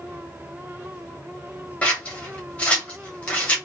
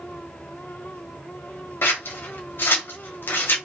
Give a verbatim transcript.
(no speech)